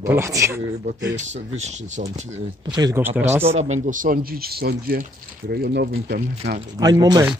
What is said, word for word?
bo, bo to jest wyższy sąd. A pastora będą sądzić w sądzie rejonowym tam na... Ein Moment.